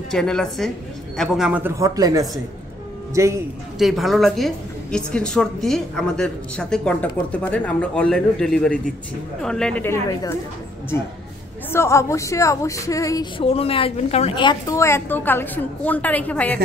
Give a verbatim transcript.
Channel আছে এবং আমাদের হটলাইন আছে, যেইটাই ভালো লাগে স্ক্রিনশট দিয়ে আমাদের সাথে কন্ট্যাক্ট করতে পারেন। আমরা অনলাইনেও ডেলিভারি দিচ্ছি, অনলাইনে ডেলিভারি দেওয়া যাবে। জি, সো অবশ্যই অবশ্যই শোরুমে আসবেন, কারণ এত এত কালেকশন কোনটা রেখে ভাইয়া